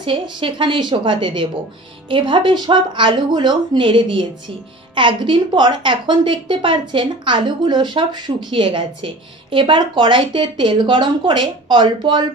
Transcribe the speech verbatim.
সেখানেই শোকাতে দেব। এভাবে সব আলুগুলো নেড়ে দিয়েছি। একদিন পর এখন দেখতে পাচ্ছেন আলুগুলো সব শুকিয়ে গেছে। এবার কড়াইতে তেল গরম করে অল্প অল্প